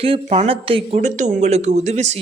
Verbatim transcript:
பணத்தை கொடுத்து உங்களுக்கு உதவி செய்ய